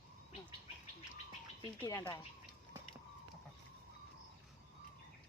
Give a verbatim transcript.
กินกินอะไร